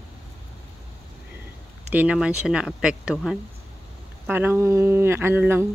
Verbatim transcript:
Di naman siya naapektuhan. Parang ano lang,